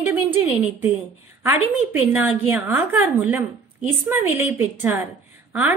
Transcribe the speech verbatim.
வேண்டுமென்று நினைத்து அடிமை பெண்ணாகிய ஆகார் மூலம் இஸ்மவேலை பெற்றார்.